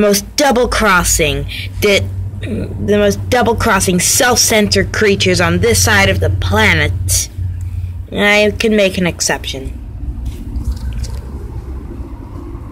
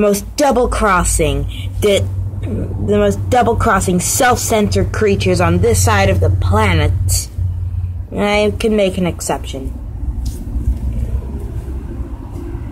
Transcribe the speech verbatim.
most double-crossing, the, the most double-crossing, self-centered creatures on this side of the planet. I can make an exception.